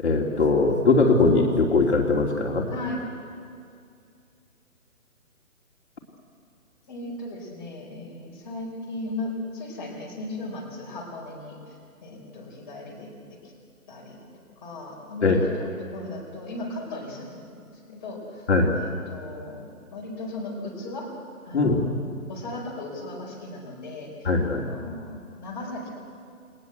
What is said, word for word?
えっと、どんなところに旅行行かれてますか？はい。えーとですね、えー最近、ま、つい最近、先週末、箱根に、えーと、日帰りで行ってきたりとか、まあ、ええ、割と遠いところだと、今、関東に住んでるんですけど、はい。えーと、割とその器、あうん。の、お皿とか器が好きなので、はいはい。あの、長崎